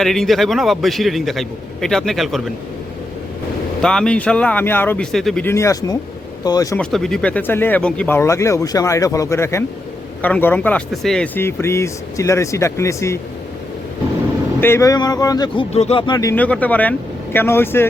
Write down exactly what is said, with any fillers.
Reading দেখাইবো না বা বেশি রিডিং দেখাইবো, এটা আপনি খেয়াল করবেন। তো আমি ইনশাল্লাহ আমি আরও বিস্তারিত ভিডিও নিয়ে আসবো। তো এই সমস্ত ভিডিও পেতে চাইলে এবং কি ভালো লাগলে অবশ্যই আমার আইডিয়া ফলো করে রাখেন, কারণ গরমকাল আসতেছে, AC, fridge, chiller AC, doctor AC. তো এইভাবে মনে করেন যে খুব দ্রুত আপনারা নির্ণয় করতে পারেন কেন হয়েছে,